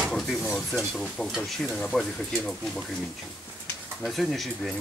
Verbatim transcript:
спортивного центру Полтавщини на базі хокейного клубу «Кремінчик». На сьогоднішній день